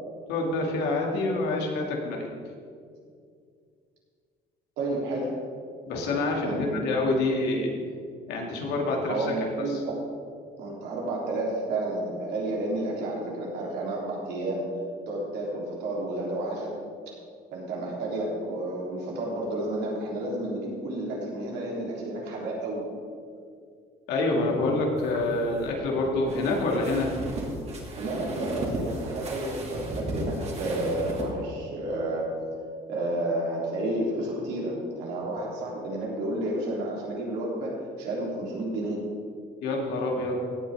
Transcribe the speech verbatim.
تقعد بقى فيها عادي وعيش حياتك لايت. طيب حلو. بس انا عارف ان دي طيب غالية قوي دي. يعني انت شوف اربعة آلاف هو سكن بس. مشكلتها ما انت اربعة آلاف فعلا هتبقى غاليه، لان الاكل على فكره انت عارف يعني اربع ايام تقعد تاكل فطار وغدا وعشاء. فانت محتاج لك، والفطار برضه لازم نعمل، احنا لازم نجيب كل الاكل من هنا لان الاكل هناك حراق قوي. ايوه، ما انا بقول لك آه، الاكل برضو هناك ولا هنا؟ هناك هناك هناك هناك وحش، الاكل هناك آه، وحش آه، آه، هتلاقيه فلوسه كتيره. انا واحد صاحبي من هناك بيقول لي يا باشا انا عشان اجيب الوجبه مش اقل من خمسمائة جنيه. يا نهار ابيض.